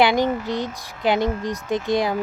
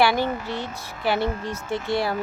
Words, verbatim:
Canning bridge Canning bridge থেকে আমি